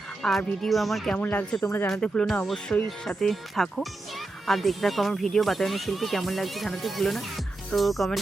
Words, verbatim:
আর video আমার কেমন লাগছে তোমরা জানাতে ভুলো না, অবশ্যই সাথে থাকো আর দেখতে থাকো আমার ভিডিও। বাতায়নের শিল্পী কেমন লাগছে জানাতে ভুলো না, তো কমেন্ট